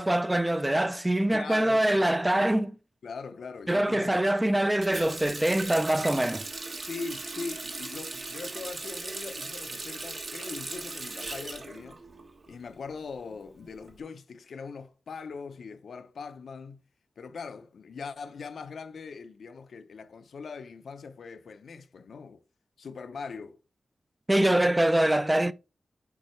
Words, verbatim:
cuatro años de edad. Sí, me claro. acuerdo del Atari. Claro, claro. Creo que salió a finales de los setenta, más o menos. Sí, sí. Y yo, yo estaba así en medio, en los setenta, creo que incluso que mi papá ya la tenía. Y me acuerdo de los joysticks, que eran unos palos, y de jugar Pac-Man. Pero claro, ya, ya más grande, el, digamos que la consola de mi infancia fue, fue el N E S, pues, ¿no? Super Mario. Sí, yo recuerdo del Atari.